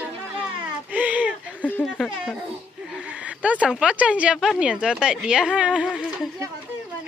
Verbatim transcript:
Tôi chẳng có chân cho phát hiện cho tại đĩa.